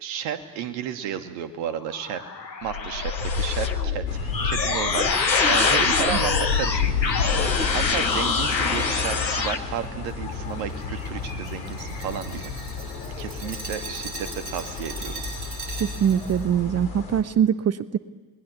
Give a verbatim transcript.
Chef İngilizce yazılıyor bu arada. Chef. MasterChef'teki Chef Cat. Cat'in normal. Yani karışık. Hatta zenginsin diye bir şarkısı var. Farkında değilsin ama iki kültür içinde zenginsin falan diye. Kesinlikle şiddetle tavsiye ediyorum. Kesinlikle dinleyeceğim. Hatta şimdi koşup